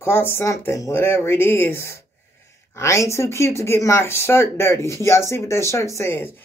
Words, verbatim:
caught something, whatever it is. I ain't too cute to get my shirt dirty. Y'all see what that shirt says?